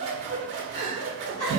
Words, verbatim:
(no speech)